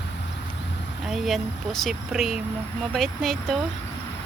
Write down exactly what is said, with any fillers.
Ayan po si Primo. Mabait na ito.